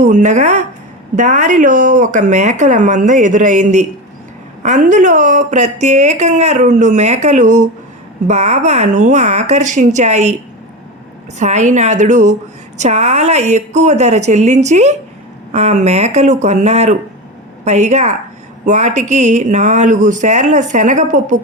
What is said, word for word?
ఉండగా దారిలో ఒక మేకల మంద ఎదురైంది. అందులో ప్రత్యేకంగా రెండు మేకలు బాబాను ఆకర్షించాయి. సాయినాథుడు చాలా ఎక్కువ ధర చెల్లించి ఆ మేకలు కొన్నారు. పైగా వాటికి నాలుగు సేర్ల శనగపప్పు